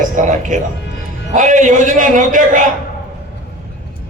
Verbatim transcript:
असताना केला. अरे योजना नव्हत्या का?